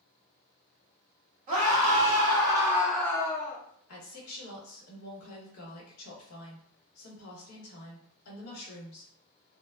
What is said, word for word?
Add six shallots and one clove of garlic chopped fine, some parsley and thyme, and the mushrooms.